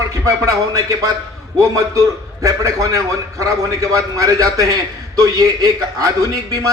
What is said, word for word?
फेफड़ा होने के बाद वो मजदूर फेफड़े होने खराब होने के बाद मारे जाते हैं। तो ये एक आधुनिक बीमारी